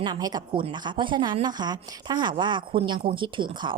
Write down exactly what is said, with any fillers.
นำให้กับคุณนะคะเพราะฉะนั้นนะคะถ้าหากว่าคุณยังคงคิดถึงเขา